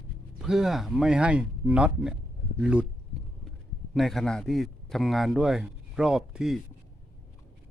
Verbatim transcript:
เพื่อไม่ให้น็อตเนี่ยหลุดในขณะที่ทำงานด้วยรอบที่